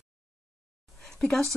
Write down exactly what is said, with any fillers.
because